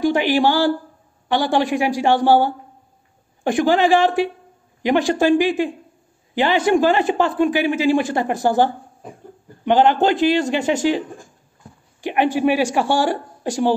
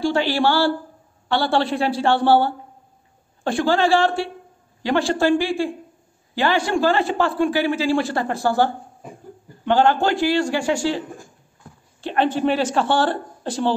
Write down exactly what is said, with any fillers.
तूत ईमान अल्लाह ताला अमि आजमावान गुनाहगार तम तंबी या गुनाह पत कुन कर्म तथ सजा मगर अको चीज ग कि अमि मे कफार